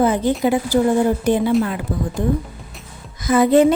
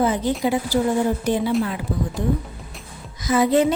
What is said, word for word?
ವಾಗಿ ಖಡಕ್ ಜೋಳದ ರೊಟ್ಟಿಯನ್ನು ಮಾಡಬಹುದು. ಹಾಗೇನೆ